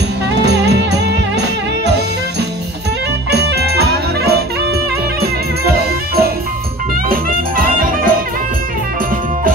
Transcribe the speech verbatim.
(no speech)